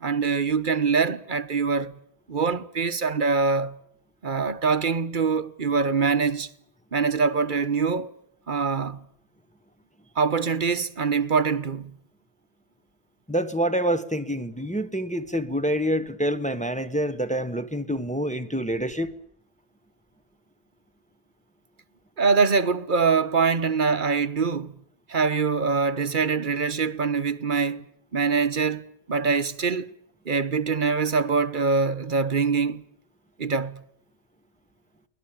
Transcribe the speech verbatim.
and uh, you can learn at your own pace and uh, uh, talking to your manage manager about a new uh, opportunities and important too. That's what I was thinking. Do you think it's a good idea to tell my manager that I am looking to move into leadership? Uh, that's a good uh, point, and uh, I do have you uh, decided relationship and with my manager, but I still a bit nervous about uh, the bringing it up.